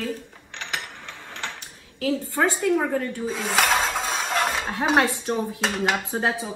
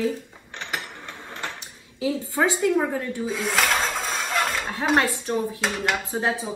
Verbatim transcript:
In first thing we're gonna do is, I have my stove heating up, so that's